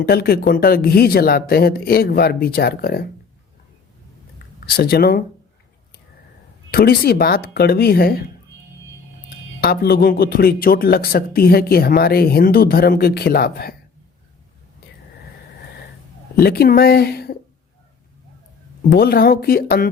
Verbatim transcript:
Quintal के quintal घी जलाते हैं तो एक बार विचार करें। सज्जनों, थोड़ी सी बात कड़वी है, आप लोगों को थोड़ी चोट लग सकती है कि हमारे हिंदू धर्म के खिलाफ है, लेकिन मैं बोल रहा हूं कि